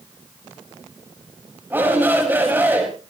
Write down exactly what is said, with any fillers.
Come not this way!